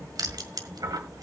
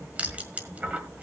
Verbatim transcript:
(no speech)